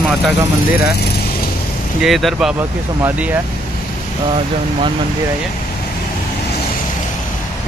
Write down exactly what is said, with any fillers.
माता का मंदिर है। ये इधर बाबा की समाधि है, जो हनुमान मंदिर है ये।